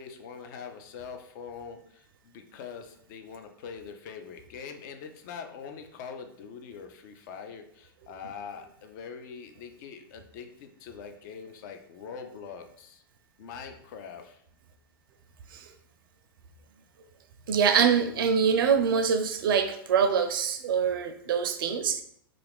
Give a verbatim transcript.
Want to have a cell phone because they want to play their favorite game, and it's not only Call of Duty or Free Fire. Uh, very they get addicted to like games like Roblox, Minecraft. Yeah, and and you know most of like Roblox or those things.